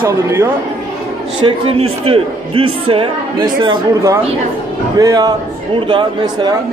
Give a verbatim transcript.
çalınıyor. Şeklin üstü düzse mesela burada veya burada mesela